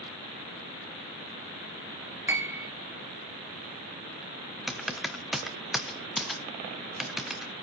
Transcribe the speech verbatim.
(no speech)